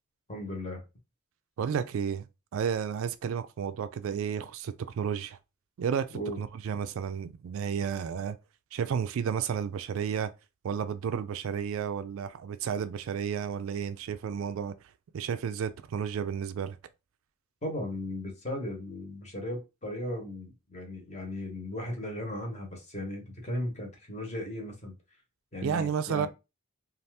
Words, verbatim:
الحمد لله. بقول لك ايه، عاي- انا عايز اكلمك في موضوع كده ايه يخص التكنولوجيا. ايه رأيك في قول. التكنولوجيا مثلا؟ هي شايفها مفيدة مثلا للبشرية، ولا بتضر البشرية، ولا بتساعد البشرية، ولا ايه؟ انت شايف الموضوع إيه؟ شايف ازاي التكنولوجيا بالنسبة لك؟ طبعا بتساعد البشرية بطريقة، يعني يعني الواحد لا غنى عنها، بس يعني انت بتتكلم كتكنولوجيا ايه مثلا؟ يعني يعني مثلا يعني